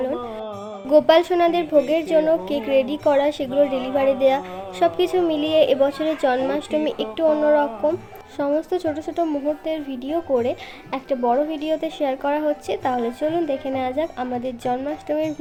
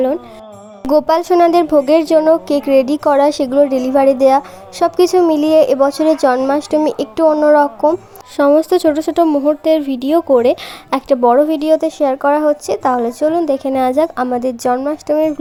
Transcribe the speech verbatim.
গোপাল সোনাদের ভোগের জন্য cake ready করা, সেগুলো ডেলিভারি দেওয়া, সব কিছু মিলিয়ে এবছরের জন্মাষ্টমী একটু অন্যরকম। সমস্ত ছোট ছোট মুহূর্তের ভিডিও করে একটা বড় ভিডিওতে শেয়ার করা হচ্ছে। তাহলে চলুন দেখে নেওয়া যাক আমাদের জন্মাষ্টমীর